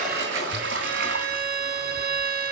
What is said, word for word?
(no speech)